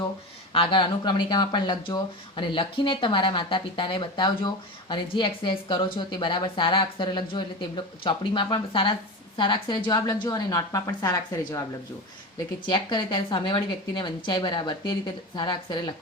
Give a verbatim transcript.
આગળ અનુક્રમણિકામાં પણ લખજો અને લખીને તમારા માતા પિતાને બતાવજો અને જે એક્સરસાઇઝ કરો છો તે બરાબર સારા અક્ષરે લખજો એટલે તે ચોપડીમાં પણ સારા સારા અક્ષરે જવાબ લખજો અને નોટમાં પણ સારા અક્ષરે જવાબ લખજો એટલે કે ચેક કરે ત્યારે સામેવાળી વ્યક્તિને વંચાય બરાબર તે રીતે સારા અક્ષરે લખો.